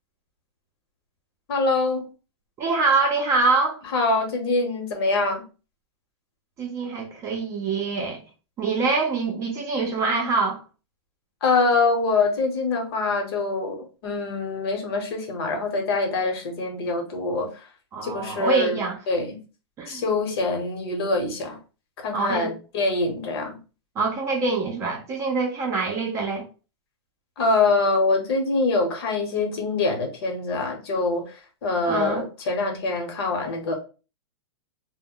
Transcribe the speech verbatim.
Hello，你好，你好，好，最近怎么样？最近还可以。你嘞？你你最近有什么爱好？呃，我最近的话就嗯没什么事情嘛，然后在家里待的时间比较多，就哦，我也一样。是对休闲娱乐一下，看哦，看你电影这样。哦，看看电影是吧？最近在看哪一类的嘞？呃，我最近有看一些经典的片子啊，就呃嗯，前两天看完那个。